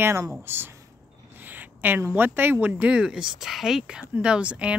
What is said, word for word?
animals. And what they would do is take those animals